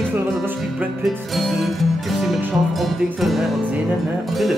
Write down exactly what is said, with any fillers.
Was das spielt Brad Pitt, diesen, gibt's den mit scharfen Augen, Dings, ne, und Sehnen, ne, Philipp.